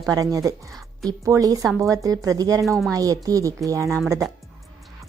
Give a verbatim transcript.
പറഞ്ഞത്. ഇപ്പോൾ ഈ സംഭവത്തിൽ പ്രതികരണവുമായി എത്തിയിരിക്കുകയാണ് അമൃത.